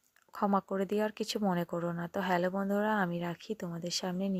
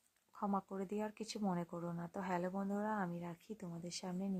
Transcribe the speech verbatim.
ক্ষমা করে দিও আর কিছু মনে করো না। তো হ্যালো বন্ধুরা, আমি রাখি তোমাদের সামনে